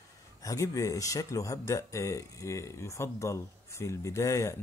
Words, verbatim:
هجيب الشكل وهبدأ يفضل في البداية